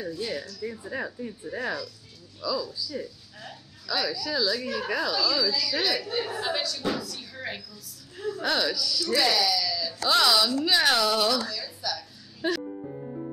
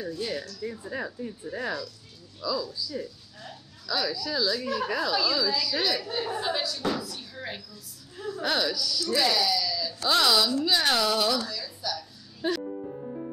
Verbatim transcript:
Yeah, dance it out, dance it out. Oh shit. Oh shit, look at you go. Oh shit. I bet you want to see her ankles. Oh shit. Oh no.